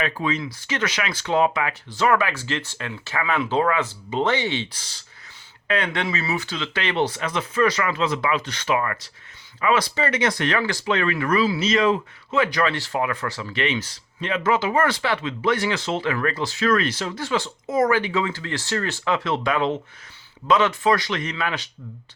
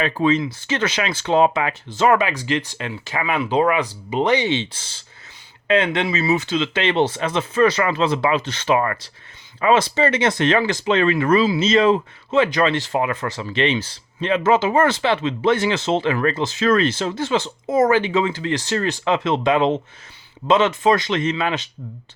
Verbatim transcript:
Queen, Skittershank's Clawpack, Zarbag's Gits, and Kamandora's Blades. And then we moved to the tables as the first round was about to start. I was paired against the youngest player in the room, Neo, who had joined his father for some games. He had brought the Wurmspat with Blazing Assault and Reckless Fury, so this was already going to be a serious uphill battle, but unfortunately he managed